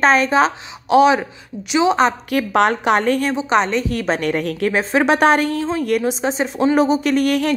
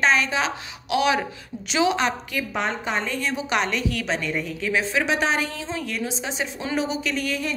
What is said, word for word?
आएगा और जो आपके बाल काले हैं वो काले ही बने रहेंगे। मैं फिर बता रही हूँ, ये नुस्खा सिर्फ उन लोगों के लिए है